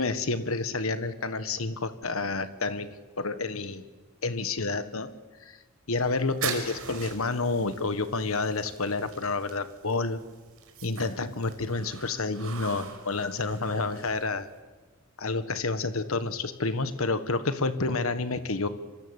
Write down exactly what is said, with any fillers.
siempre que salía en el Canal cinco acá, acá en, mi, por, en, mi, en mi ciudad, ¿no? Y era verlo todos los días con mi hermano, o, o yo cuando llegaba de la escuela era ponerme a ver Dragon Ball, intentar convertirme en Super Saiyajin o, o lanzar una Kamehameha, era algo que hacíamos entre todos nuestros primos, pero creo que fue el primer anime que yo